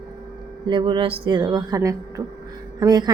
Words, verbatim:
লেবুর রস দিয়ে দেবো এখানে একটু। আমি এখানে